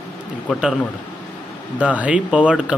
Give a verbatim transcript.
ಇಲ್ಲಿ ಕೊಟ್ಟಾರ ನೋಡ್ರಿ. The high powered